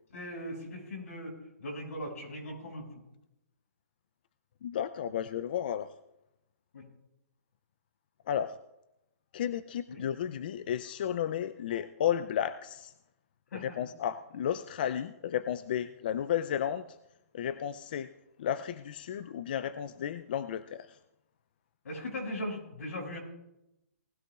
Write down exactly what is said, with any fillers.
C'est des films de, de rigolade, tu rigoles comme un fou. D'accord, bah je vais le voir alors. Oui. Alors, quelle équipe de rugby est surnommée les All Blacks? Réponse A, l'Australie. Réponse B, la Nouvelle-Zélande. Réponse C, l'Afrique du Sud. Ou bien réponse D, l'Angleterre. Est-ce que tu as déjà, déjà vu